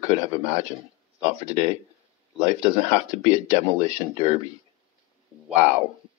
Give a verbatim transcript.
could have imagined. Thought for today, life doesn't have to be a demolition derby. Wow.